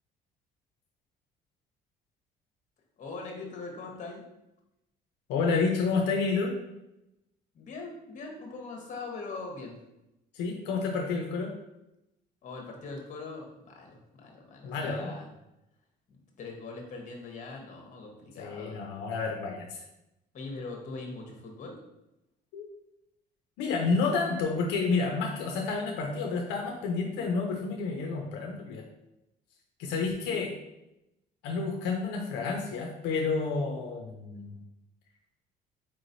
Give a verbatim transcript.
Hola Christopher, ¿cómo estáis? Hola, bicho, ¿cómo estás? ¿Bien y tú? Bien, bien, un poco cansado, pero bien. ¿Sí? ¿Cómo está el partido del Colo? Oh, el partido del Colo, malo, malo, malo. O Malo. sea, tres goles perdiendo ya, no, Sí, complicado. no, una vergüenza. Oye, pero ¿tú veis mucho fútbol? Mira, no tanto, porque mira, más que, o sea, estaba viendo el partido, pero estaba más pendiente del nuevo perfume que me quiero comprar en realidad. Que sabéis que ando buscando una fragancia, pero mm,